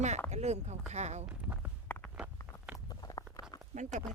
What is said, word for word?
หน้าก็เริ่มขาวๆมันกับ